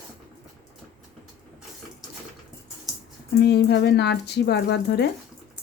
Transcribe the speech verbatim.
আমি এইভাবে নাড়ছি বারবার ধরে।